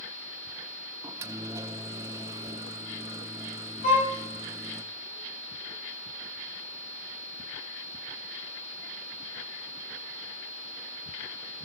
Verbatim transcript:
(no speech)